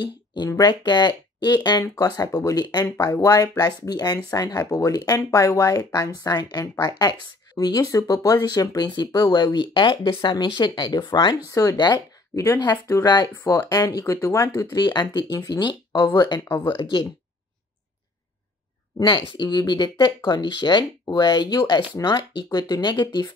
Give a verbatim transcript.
in bracket an cos hyperbolic n pi y plus bn sin hyperbolic n pi y times sin n pi x. We use superposition principle where we add the summation at the front so that we don't have to write for n equal to one, two, three until infinite over and over again. Next, it will be the third condition where u x naught equal to negative